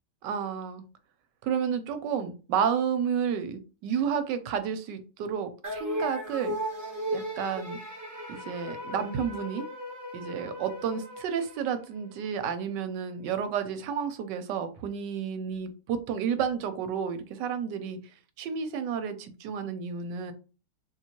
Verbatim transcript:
아. 그러면은 쪼금 마음을 유하게 가질 수 있도록 생각을 약간 이제 남편분이 이제 어떤 스트레스라든지 아니면은 여러 가지 상황 속에서 본인이 보통 일반적으로 이렇게 사람들이 취미 생활에 집중하는 이유는